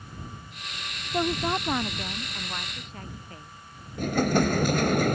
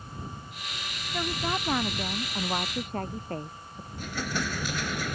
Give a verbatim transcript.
So he sat down again and wiped his shaggy face.